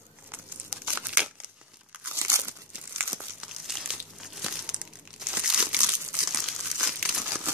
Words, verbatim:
(no speech)